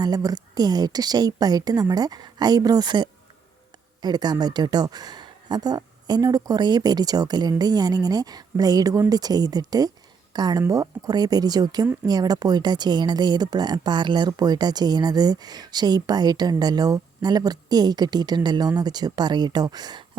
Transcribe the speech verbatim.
നല്ല വൃത്തിയായിട്ട് ഷേപ്പായിട്ട് നമ്മുടെ ഐബ്രോസ് എടുക്കാൻ പറ്റും കേട്ടോ. അപ്പോൾ എന്നോട് കുറേ പേര് ചോദിക്കലുണ്ട്, ഞാനിങ്ങനെ ബ്ലേഡ് കൊണ്ട് ചെയ്തിട്ട് കാണുമ്പോൾ കുറേ പേര് ചോദിക്കും എവിടെ പോയിട്ടാണ് ചെയ്യണത്, ഏത് പാർലർ പോയിട്ടാണ് ചെയ്യണത്, ഷേപ്പായിട്ടുണ്ടല്ലോ, നല്ല വൃത്തിയായി കിട്ടിയിട്ടുണ്ടല്ലോ എന്നൊക്കെ പറയും കേട്ടോ.